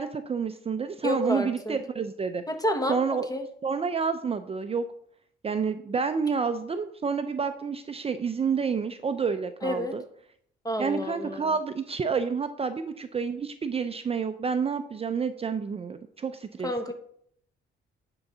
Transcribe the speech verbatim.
takılmışsın dedi. Tamam Yok onu birlikte artık. yaparız dedi. Ha tamam, Sonra o- okey. sonra yazmadı. Yok. Yani ben yazdım. Sonra bir baktım işte şey izindeymiş. O da öyle Evet. kaldı. Yani Allah kanka Allah. kaldı iki ayım hatta bir buçuk ayım hiçbir gelişme yok. Ben ne yapacağım ne edeceğim bilmiyorum. Çok Kanka stresli.